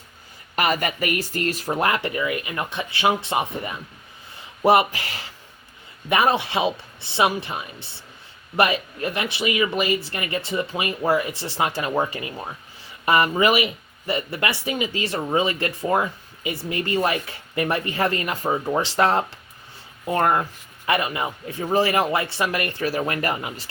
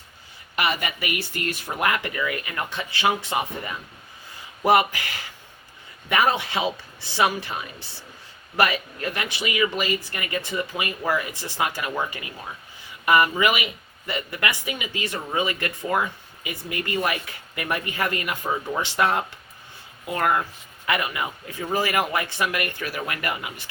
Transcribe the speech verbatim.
uh, that they used to use for lapidary, and they'll cut chunks off of them. Well, that'll help sometimes, but eventually your blade's going to get to the point where it's just not going to work anymore. Um, really, the, the best thing that these are really good for is maybe like they might be heavy enough for a doorstop, or I don't know, if you really don't like somebody through their window, and I'm just